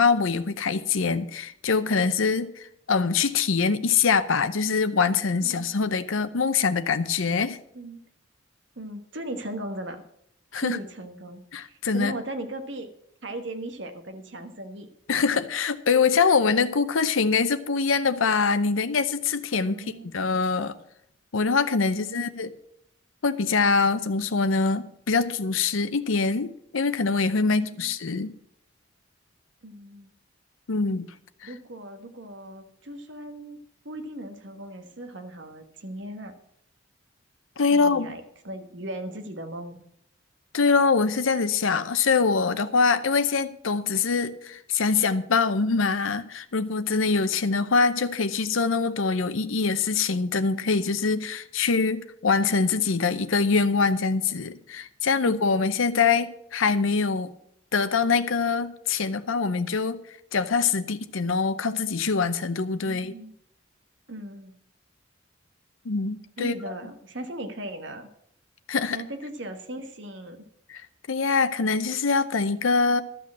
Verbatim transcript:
我也会开一间，就可能是嗯去体验一下吧，就是完成小时候的一个梦想的感觉。嗯嗯，祝你成功，真的，祝你成功。真的，可能我在你隔壁开一间蜜雪，我跟你抢生意。哎，我像我们的顾客群应该是不一样的吧？你的应该是吃甜品的，我的话可能就是会比较怎么说呢？比较主食一点，因为可能我也会卖主食。嗯，嗯，如果如果就算不一定能成功，也是很好的经验啊，对咯。可以来真的圆自己的梦。对咯，我是这样子想，所以我的话，因为现在都只是想想报嘛，如果真的有钱的话，就可以去做那么多有意义的事情，真可以就是去完成自己的一个愿望这样子。这样，如果我们现在还没有得到那个钱的话，我们就脚踏实地一点咯，靠自己去完成，对不对？嗯嗯，嗯，对咯。对的，相信你可以的，要对自己有信心。对呀，可能就是要等一个。